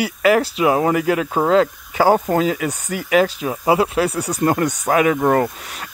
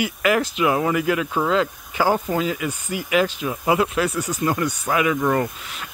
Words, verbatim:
C Extra. I want to get it correct. California is C Extra. Other places is known as Cider Grove.